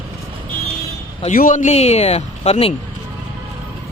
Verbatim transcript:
You only uh, earning.